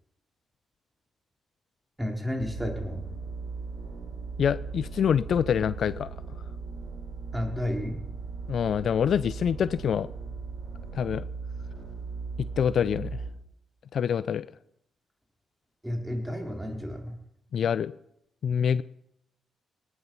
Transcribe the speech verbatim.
なんかチャレンジしたいと思う。いや、普通に俺行ったことある何回か。あ、ないうん、でも俺たち一緒に行った時も多分行ったことあるよね。食べたことある。いや、え、大は何時なの？いや、ある。め